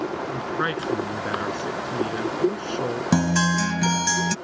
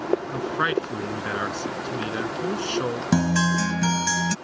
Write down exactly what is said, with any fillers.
I'm frightfully embarrassed, Tomatoes. Are you sure?